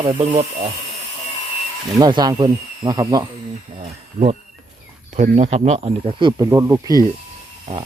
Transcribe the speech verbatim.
ไปเบิ้งรถอ่ะเดี๋ยวน่าสร้างเพิ่นนะครับเนาะรถเพิ่นนะครับเนาะอันนี้ก็คือเป็นรถลูกพี่